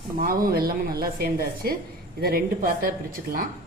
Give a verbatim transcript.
மாவும் வெல்லமும் நல்லா சேர்ந்தாச்சு. இதை ரெண்டு பார்ட்டா பிரிச்சுக்கலாம்.